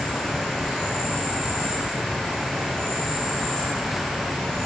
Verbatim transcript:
(no speech)